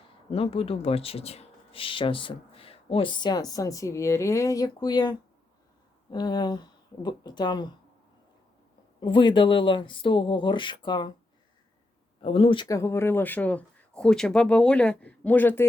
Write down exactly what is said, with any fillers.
Ну, буду бачити з часом. Ось ця сансев'єрія, яку я е, там видалила з того горшка. Внучка говорила, що хоче баба Оля, може ти